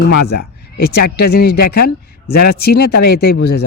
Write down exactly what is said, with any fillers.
মাজা, এই চারটা জিনিস দেখান, যারা চিনে তারা এতেই বোঝা যায়।